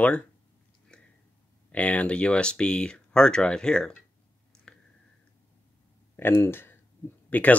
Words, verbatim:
and a U S B hard drive here. And because